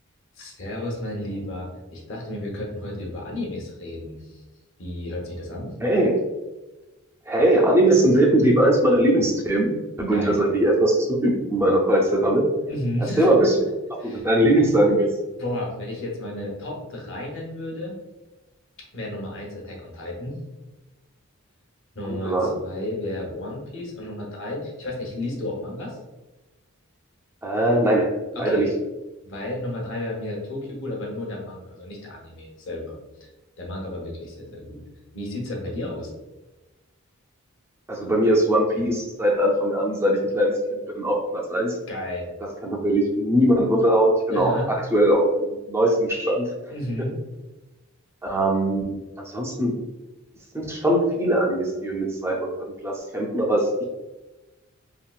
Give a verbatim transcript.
Servus, mein Lieber. Ich dachte mir, wir könnten heute über Animes reden. Wie hört sich das an? Hey, hey, Animes sind definitiv eins meiner Lieblingsthemen. Verbinde ich also nie etwas zu üben in meiner Freizeit damit. Mhm. Erzähl mal ein bisschen, was du mit deinen Lieblingsanimes. Boah, wenn ich jetzt meine Top drei nennen würde, wäre Nummer eins Attack on Titan, Nummer Ja. zwei wäre One Piece und Nummer drei, ich weiß nicht, liest du auch Mangas? Äh, nein, leider Okay, nicht. weil Nummer drei wäre mir Tokyo Ghoul, aber nur der Manga, also nicht der Anime selber. Der Manga war wirklich sehr, sehr gut. Wie sieht's denn bei dir aus? Also bei mir ist One Piece seit Anfang an, seit ich ein kleines Kind bin, auf Platz eins. Geil. Das kann natürlich niemand runterhauen. Ich bin auch Aha. aktuell auf dem neuesten Stand. Mhm. Ähm, ansonsten es sind schon viele Animes, die um den zweiten und dritten Platz kämpfen, aber es, ich